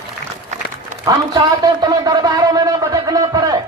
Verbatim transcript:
हम चाहते तुम्हें दरबारों में ना भटकना पड़े।